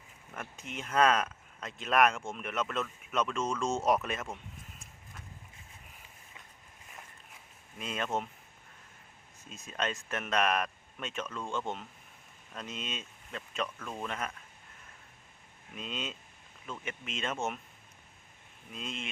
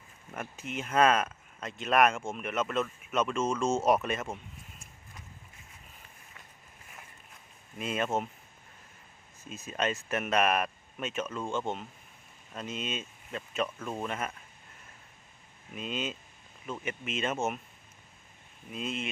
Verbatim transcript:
นัดที่ห้าอากิล่าครับผมเดี๋ยวเราไปเราไปดูรูออกกันเลยครับผมนี่ครับผม ซี ซี ไอ Standard ไม่เจาะรูครับผมอันนี้แบบเจาะรูนะฮะนี้ลูก เอส บี นะครับผมนี้